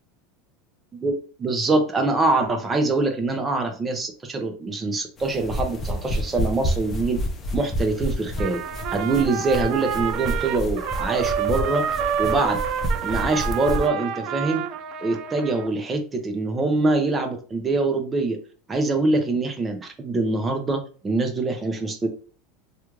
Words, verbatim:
ب- بالظبط، انا اعرف، عايز اقول لك ان انا اعرف ناس ستاشر من ستاشر لحد تسعتاشر سنه مصريين محترفين في الخارج. هتقول لي ازاي؟ هقول لك ان دول طلعوا عاشوا بره، وبعد ما عاشوا بره انت فاهم اتجهوا لحته ان هم يلعبوا في انديه اوروبيه. عايز اقول لك ان احنا لحد النهارده الناس دول احنا مش مست-